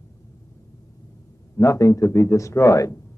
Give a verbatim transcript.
nothing to be destroyed.